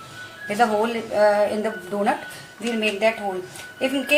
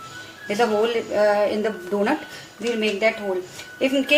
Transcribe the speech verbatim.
There's a hole uh, in the donut. We'll make that hole. If in case